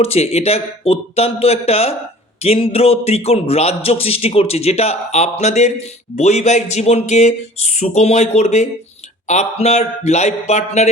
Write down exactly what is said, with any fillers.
করছে, এটা অত্যন্ত একটা কেন্দ্র ত্রিকোণ রাজ্য সৃষ্টি করছে, যেটা আপনাদের বৈবাহিক জীবনকে সুখময় করবে। আপনার লাইফ পার্টনারের